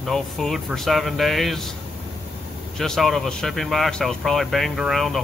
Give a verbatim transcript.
No food for seven days. Just out of a shipping box that was probably banged around the